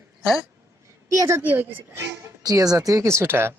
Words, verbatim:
হ্যাঁ টিয়া জাতীয় কিছুটা টিয়া জাতীয় কিছুটা